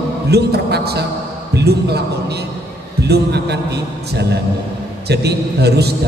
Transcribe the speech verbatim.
belum terpaksa, belum melakoni, belum akan dijalani. Jadi harus